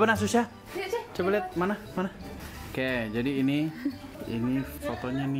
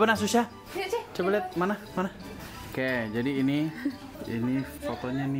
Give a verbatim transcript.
Benar Susya? Coba lihat mana mana. Oke, jadi ini ini fotonya nih.